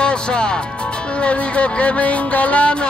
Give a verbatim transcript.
Le digo que me engalana.